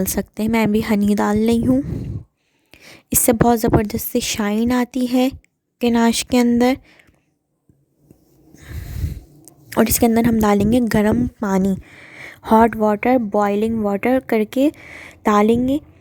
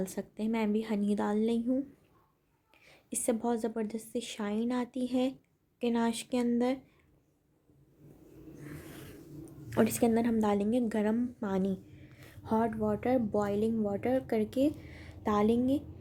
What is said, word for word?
सकते हैं। मैं भी हनी डाल रही हूँ, इससे बहुत ज़बरदस्त शाइन आती है गनाश के अंदर। और इसके अंदर हम डालेंगे गर्म पानी, हॉट वाटर, बॉइलिंग वाटर करके डालेंगे